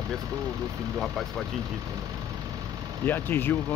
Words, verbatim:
A cabeça do, do filho do rapaz foi atingido também. E atingiu